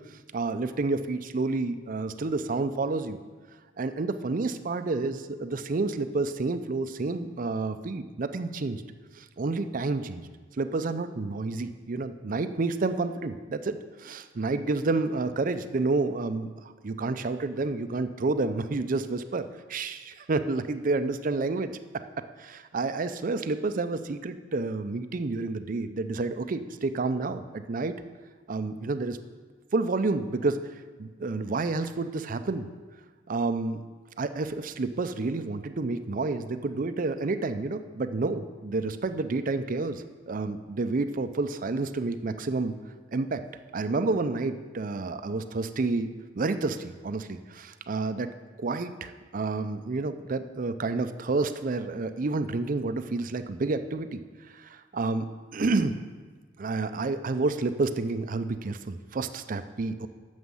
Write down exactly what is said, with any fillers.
uh, lifting your feet slowly, uh, still the sound follows you. And, and the funniest part is the same slippers, same floor, same uh, feet, nothing changed. Only time changed. Slippers are not noisy. You know, night makes them confident. That's it. Night gives them uh, courage. They know um, you can't shout at them, you can't throw them, you just whisper, shh, like they understand language. I, I swear slippers have a secret uh, meeting during the day. They decide, okay, stay calm now. At night, um, you know, there is full volume because uh, why else would this happen? Um, I, if, if slippers really wanted to make noise, they could do it uh, anytime, you know. But no, they respect the daytime chaos. Um, they wait for full silence to make maximum impact. I remember one night uh, I was thirsty, very thirsty, honestly. Uh, that quiet, um, you know, that uh, kind of thirst where uh, even drinking water feels like a big activity. Um, I, I I wore slippers thinking I'll be careful. First step, be